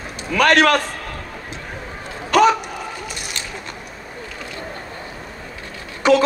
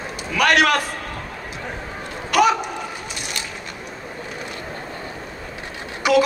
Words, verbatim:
参ります。はっ